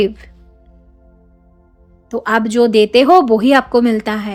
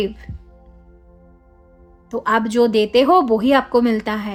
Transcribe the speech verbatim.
तो अब जो देते हो वो ही आपको मिलता है।